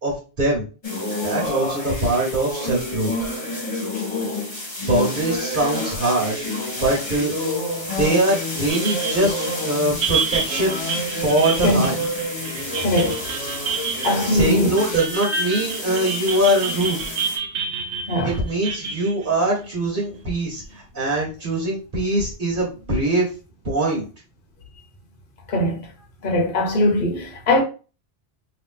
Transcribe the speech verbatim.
of them. That's also the part of self-growth. Boundaries sounds harsh, but uh, they are really just uh, protection for the heart. Correct. Saying no does not mean uh, you are rude. Yeah. It means you are choosing peace, and choosing peace is a brave point. Correct. Correct. Absolutely. And